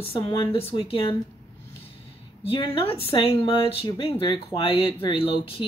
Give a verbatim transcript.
someone this weekend. You're not saying much. You're being very quiet, very low key.